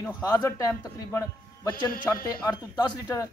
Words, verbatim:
हाज़र time तकरीबन बच्चे नूं छड्ड ते अठ तो दस लीटर